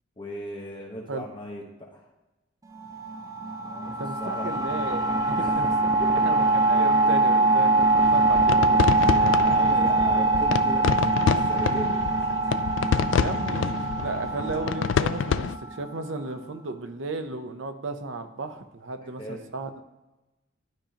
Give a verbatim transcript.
ونطلع حلو. النايت بقى. انت مستعجل ليه؟ احنا بنكمل يوم تاني ولا لا خلي اول يوم تاني في الاستكشاف مثلا للفندق بالليل ونقعد بقى مثلا على البحر لحد مثلا الساعة